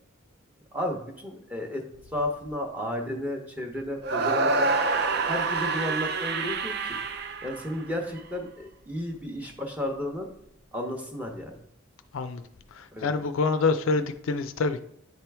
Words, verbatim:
Abi bütün e, etrafına, ailene, çevrene, hocalarına herkese bunu anlatmaya gerek yok ki. Yani senin gerçekten e, iyi bir iş başardığını anlasınlar yani. Anladım. Öyle Yani bu diyeyim. konuda söyledikleriniz tabii